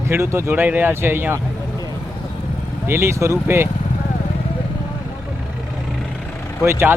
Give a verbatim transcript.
ખેડૂતો જોડાઈ રહ્યા છે અહીંયા રેલી સ્વરૂપે. કોઈ ચાલ